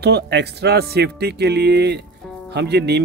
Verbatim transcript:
तो extra safety के लिए हम ये नीम